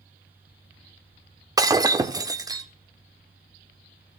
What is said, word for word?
(no speech)